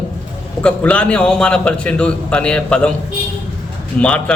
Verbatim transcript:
ఒక కులాన్ని అవమానపరిచిండు అనే పదం మాట్లా